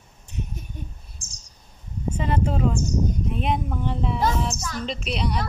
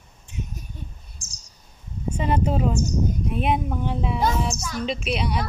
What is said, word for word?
Sana turun. Ayan mga loves. Nindot kayo ang